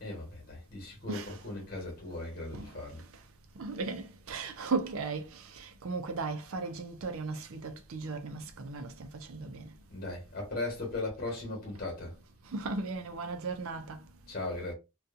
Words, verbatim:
E eh, vabbè dai, di sicuro qualcuno in casa tua è in grado di farlo. Va bene, ok. Comunque dai, fare genitori è una sfida tutti i giorni, ma secondo me lo stiamo facendo bene. Dai, a presto per la prossima puntata. Va bene, buona giornata. Ciao, grazie.